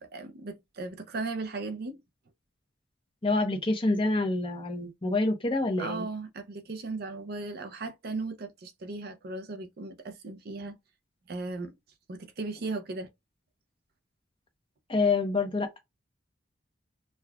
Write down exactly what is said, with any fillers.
بت... بتقتنعي بالحاجات دي؟ لو ابلكيشنز يعني على على الموبايل وكده ولا ايه؟ اه ابلكيشنز على الموبايل، او حتى نوتة بتشتريها، كراسة بيكون متقسم فيها آم، وتكتبي فيها وكده. آه برضو لا.